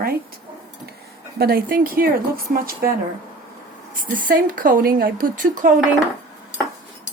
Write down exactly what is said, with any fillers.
right? But I think here it looks much better. It's the same coating. I put two coating